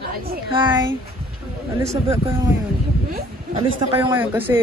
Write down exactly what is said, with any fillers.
Hi! Alis na ba kayo ngayon? Alis na kayo ngayon kasi